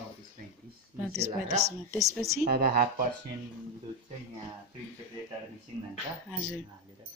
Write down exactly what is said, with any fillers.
पैंतीस पैंतीसमा त्यसपछि अब हाफ पर्सेन्ट दुध चाहिँ यहाँ प्रिपेरेटर मिसिन भन्छ हजुर हालेर